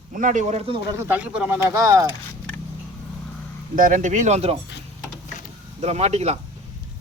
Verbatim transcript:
முன்னாடி ஒரு இடத்துல ஒரு இடத்துல தள்ளி போகிற மாதிரினாக்கா இந்த ரெண்டு வீல் வந்துடும், இதில் மாட்டிக்கலாம்.